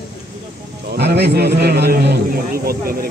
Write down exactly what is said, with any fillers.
అరవై సంవత్సరాల